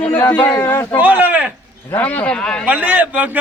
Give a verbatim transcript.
મળી